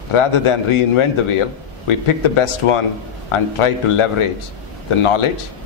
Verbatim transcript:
Rather than reinvent the wheel, we pick the best one and try to leverage the knowledge